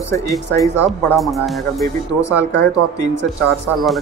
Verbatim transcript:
से एक साइज़ आप बड़ा मंगाएं। अगर बेबी दो साल का है तो आप तीन से चार साल वाला